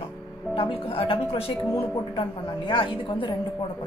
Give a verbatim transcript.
Double double க்ரோஷேக்கு மூணு போட்டு turn பண்ணோம் இல்லையா, இதுக்கு வந்து ரெண்டு போட போகிறேன்.